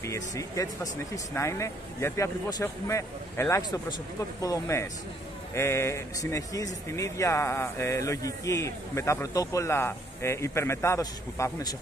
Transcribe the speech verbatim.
πίεση και έτσι θα συνεχίσει να είναι, γιατί ακριβώς έχουμε ελάχιστο προσωπικό και υποδομές. Ε, συνεχίζει στην ίδια ε, λογική με τα πρωτόκολλα ε, υπερμετάδοσης που υπάρχουν σε